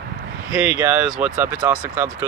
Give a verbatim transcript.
Hey guys, what's up? It's Austin Cloud, the